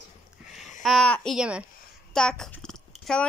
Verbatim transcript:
A ideme. Tak, chalani.